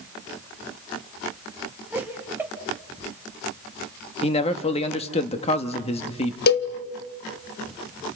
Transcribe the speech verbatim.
He never fully understood the causes of his defeat.